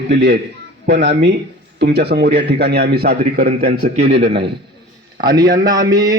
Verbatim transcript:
घेतलेली आहेत, पण आम्ही तुमच्या समोर या ठिकाणी आम्ही सादरीकरण त्यांचं केलेलं नाही. आणि यांना आम्ही